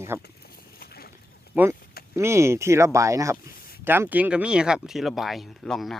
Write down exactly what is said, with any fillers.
นี่ครับบ่มีที่ระบายนะครับจำจริงก็มีครับที่ระบายล่องน้